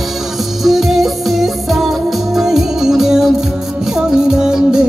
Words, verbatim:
스트레스 쌓이면 병이 난대